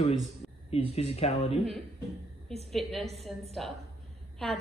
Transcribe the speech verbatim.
Is his physicality, mm-hmm. his fitness and stuff.